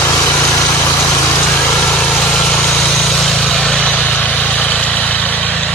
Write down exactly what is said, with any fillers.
(no speech)